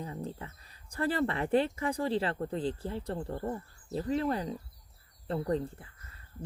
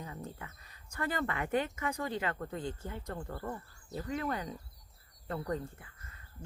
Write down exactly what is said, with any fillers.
합니다. 천연 마데카솔이라고도 얘기할 정도로 예, 훌륭한 연고입니다.